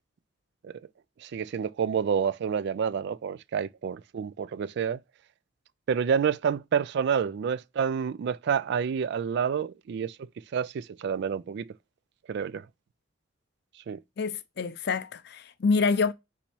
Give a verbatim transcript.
Eh, sigue siendo cómodo hacer una llamada, ¿no? Por Skype, por Zoom, por lo que sea, pero ya no es tan personal, no es tan, no está ahí al lado y eso quizás sí se echa de menos un poquito, creo yo. Sí. Es exacto. Mira, yo